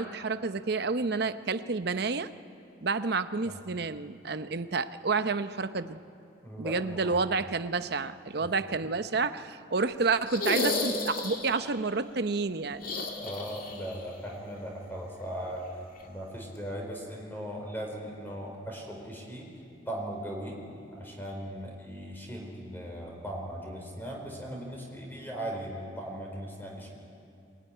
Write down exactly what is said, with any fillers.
عملت حركة ذكية قوي ان انا كلت البناية بعد معجون السنان. أن- انت اوعى تعمل الحركة دي بجد، الوضع كان بشع، الوضع كان بشع. ورحت بقى كنت عايزة اغسل بقي عشر مرات تانيين يعني. اه لا لا احنا لا خلص آه، ما فيش داعي، بس انه لازم انه اشرب اشي طعمه قوي عشان يشيل طعم معجون الاسنان. بس انا بالنسبة لي عادي طعم معجون الاسنان اشي